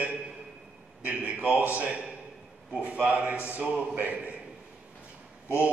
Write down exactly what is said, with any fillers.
delle cose può fare solo bene. Può